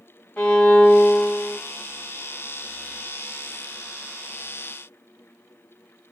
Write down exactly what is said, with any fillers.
(no speech)